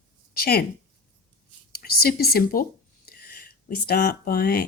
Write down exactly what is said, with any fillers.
Chan. Super simple. We start by